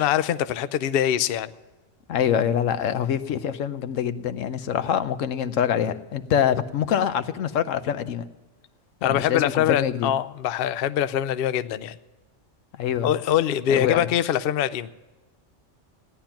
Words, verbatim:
انا عارف انت في الحتة دي دايس يعني. ايوه ايوه، لا لا، هو في في في افلام جامده جدا يعني الصراحه، ممكن نيجي نتفرج عليها. انت ممكن على فكره نتفرج على افلام قديمه، انا يعني مش بحب لازم يكون الافلام فيلم القد... جديد. اه بحب الافلام القديمة جدا يعني. قول ايوه. قول لي بيعجبك ايه في الافلام القديمة؟